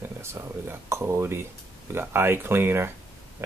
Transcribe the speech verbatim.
And that's all. We got Cody. We got eye cleaner.